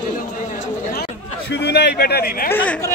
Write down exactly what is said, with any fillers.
শুধু নাই ব্যাটারি না